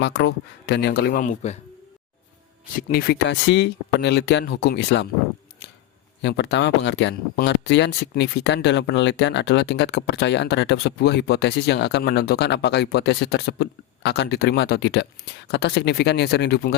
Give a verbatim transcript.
makruh, dan yang kelima mubah. Signifikasi penelitian hukum Islam. Yang pertama, pengertian. Pengertian signifikan dalam penelitian adalah tingkat kepercayaan terhadap sebuah hipotesis yang akan menentukan apakah hipotesis tersebut akan diterima atau tidak. Kata signifikan yang sering dihubungkan